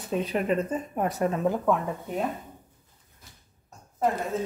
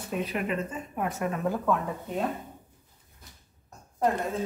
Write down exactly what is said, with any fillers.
Screenshot എടുത്ത് WhatsApp നമ്പറിൽ contact ചെയ്യാം.